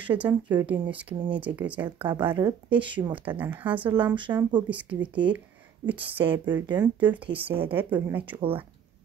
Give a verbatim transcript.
çalışacağım. Gördüğünüz kimi necə gözəl qabarıb. beş yumurtadan hazırlamışam. Bu biskviti üç hissəyə böldüm. dörd hissəyə də bölmək olar.